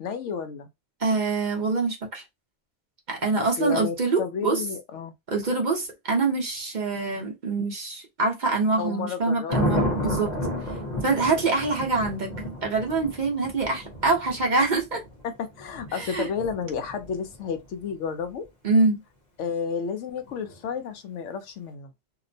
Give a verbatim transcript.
ني ولا؟ آه والله مش فاكره. انا اصلا يعني قلت له بص، طبيعي اه. قلت له بص انا مش آه، مش عارفه اول انواعهم، مش مرة فاهمه اجربها. بانواعهم بالظبط، فهات لي احلى حاجه عندك، غالبا فاهم، هات لي احلى اوحش حاجه عندك. اصل طبيعي لما يلاقي حد لسه هيبتدي يجربه، امم. آه لازم ياكل الفرايد عشان ما يقرفش منه.